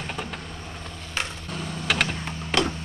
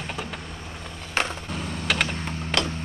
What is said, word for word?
(no speech)